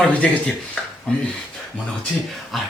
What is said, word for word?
দেখেছি মনে হচ্ছে আর